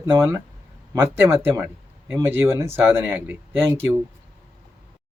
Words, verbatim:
ಪ್ರಯತ್ನವನ್ನು ಮತ್ತೆ ಮತ್ತೆ ಮಾಡಿ. ನಿಮ್ಮ ಜೀವನ ಸಾಧನೆ ಆಗಲಿ. Thank you.